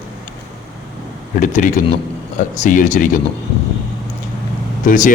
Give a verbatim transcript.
എടുത്തിരിക്കുന്നു, സ്വീകരിച്ചിരിക്കുന്നു. തീർച്ചയായും